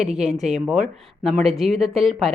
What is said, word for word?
വരികയും ചെയ്യുമ്പോൾ നമ്മുടെ ജീവിതത്തിൽ